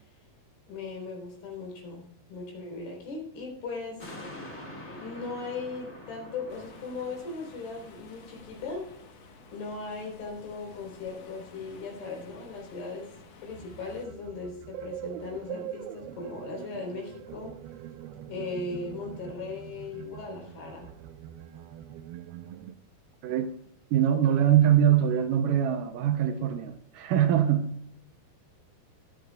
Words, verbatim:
Me, me gusta mucho, mucho vivir aquí. Y pues no hay tanto, o sea, como es una ciudad muy chiquita, no hay tanto concierto así, ya sabes, ¿no? En las ciudades principales es donde se presentan los artistas, como la Ciudad de México, eh, Monterrey, Guadalajara. Ok. Y no, no le han cambiado todavía el nombre a Baja California.